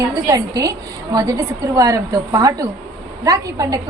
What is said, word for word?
ఎందుకంటే మొదటి శుక్రవారంతో పాటు రాఖీ పండుగ